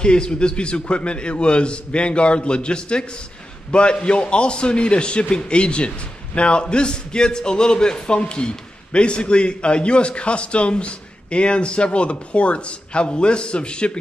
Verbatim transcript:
case with this piece of equipment, it was Vanguard Logistics, but you'll also need a shipping agent. Now this gets a little bit funky. Basically, uh, U S Customs and several of the ports have lists of shipping